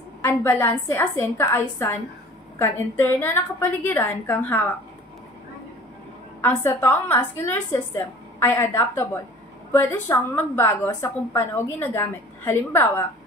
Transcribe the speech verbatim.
unbalance asin kaayusan kan interna ng kapaligiran kang hawak. Ang sa taong muscular system ay adaptable. Pwede siyang magbago sa kung paano ginagamit. Halimbawa,